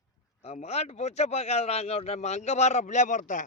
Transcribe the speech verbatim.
மாட்டு பொச்சப்பா காதுறாங்க நம்ம அங்கே பாடுற பிள்ளைய மரத்தை